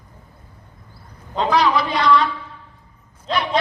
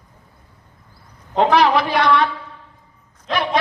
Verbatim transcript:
ผมมาวันนี้ครับ